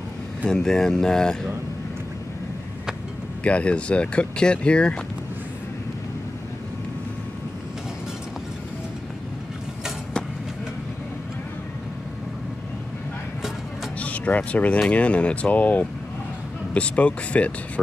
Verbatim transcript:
And then uh, got his uh, cook kit here. Straps everything in, and it's all bespoke fit for